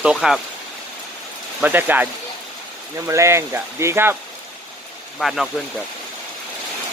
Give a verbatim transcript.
ตกครับบรรยากาศเนี่ยมาแรงกะดีครับบ้านนอกเพื่อนกับ